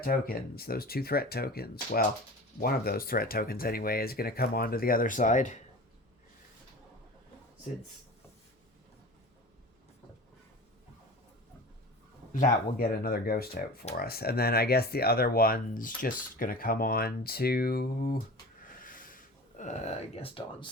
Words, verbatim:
tokens, those two threat tokens. Well, one of those threat tokens anyway is going to come onto the other side. Since that will get another ghost out for us. And then I guess the other one's just going to come on to, uh, I guess Dawn's